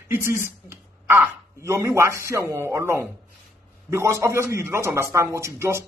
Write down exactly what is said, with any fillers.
It is, ah, Yomi wa share one alone. Because obviously you do not understand what you just